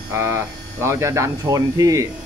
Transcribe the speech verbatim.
เราจะดันชนที่